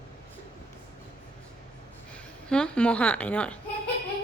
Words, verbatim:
ฮะมอหายหน่อย